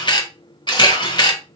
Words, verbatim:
(no speech)